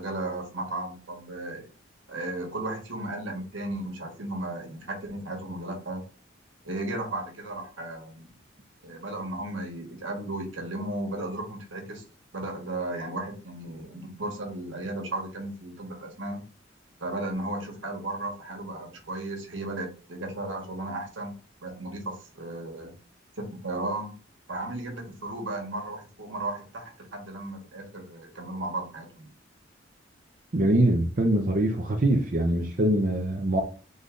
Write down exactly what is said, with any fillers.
شغالة في مطعم. طب آه، كل واحد فيهم مقلق من التاني، مش عارفين هما إن في حد تاني في حياتهم ولا لأ. آه، جه بعد كده راح آه، بدأوا إن هم يتقابلوا يتكلموا، بدأ ظروفهم تتعكس. بدأ ده يعني واحد يعني الدكتور ساب العيادة مش عاوز يكمل في طب الأسنان، فبدأ إن هو يشوف حاله بره، فحاله بقى مش كويس. هي بدأت جات لها بقى شغلانة أحسن، بقت مضيفة في آه، شركة طيران. فعامل يجيب لك الفروق بقى، إن مرة واحد فوق مرة واحد تحت، لحد لما في الآخر كملوا مع بعض حياتهم. جميل، فيلم ظريف وخفيف، يعني مش فيلم